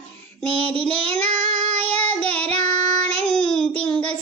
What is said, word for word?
നേരിലെ നായകരാണൻ തിങ്കൾ